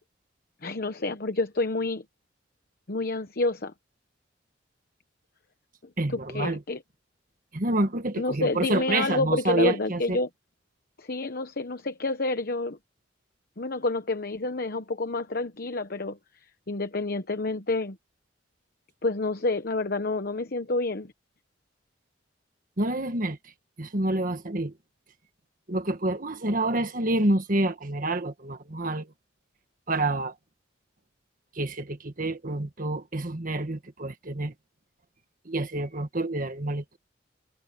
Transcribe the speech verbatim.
Ay, no sé, amor, yo estoy muy, muy ansiosa. Es ¿Tú qué, normal, qué? es normal porque te No cogió sé, por dime sorpresa, algo, no porque la sabías verdad qué es que hacer. yo, sí, no sé, no sé qué hacer. Yo, bueno, con lo que me dices me deja un poco más tranquila, pero independientemente, pues no sé, la verdad no, no me siento bien. No le des mente, eso no le va a salir. Lo que podemos hacer ahora es salir, no sé, a comer algo, a tomarnos algo, para que se te quite de pronto esos nervios que puedes tener y así de pronto olvidar el malestar.